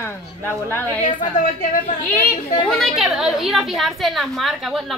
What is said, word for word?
La volada esa. Y uno hay que ir a fijarse en las marcas. Bueno,